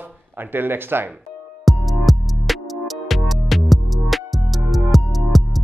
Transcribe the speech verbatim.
Until next time.